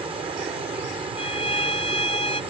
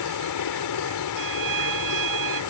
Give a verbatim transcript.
(no speech)